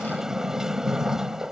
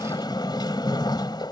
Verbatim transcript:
(no speech)